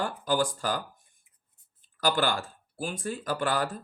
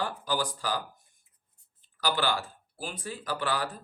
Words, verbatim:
अवस्था अपराध, कौन से अपराध